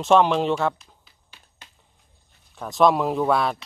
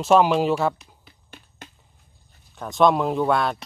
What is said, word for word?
ซ่อมเมืองอยู่ครับค่ะซ่อมเมืองอยู่ว่า